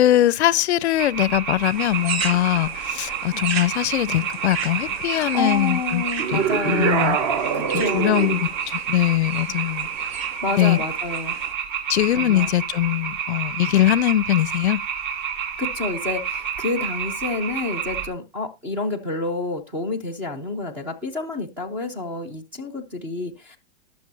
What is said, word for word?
그 사실을 내가 말하면 뭔가 어 정말 사실이 될까 봐 약간 회피하는 그런 어 것도 있고 맞아요. 좀 두려운 것 그쵸. 같죠. 네 맞아요. 맞아요, 네. 맞아요. 지금은 뭔가 이제 좀 어 얘기를 하는 편이세요? 그쵸. 이제 그 당시에는 이제 좀 '어 이런 게 별로 도움이 되지 않는구나. 내가 삐져만 있다고 해서 이 친구들이'